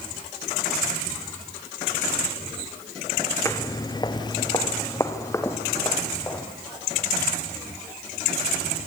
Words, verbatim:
(no speech)